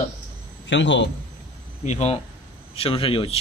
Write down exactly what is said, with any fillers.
瓶口密封是不是有